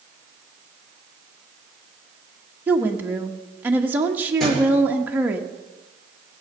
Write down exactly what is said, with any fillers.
He'll win through, and of his own sheer will and courage.